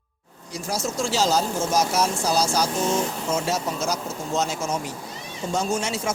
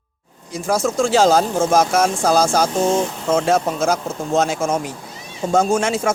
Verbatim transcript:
Infrastruktur jalan merupakan salah satu roda penggerak pertumbuhan ekonomi. Pembangunan infrastruktur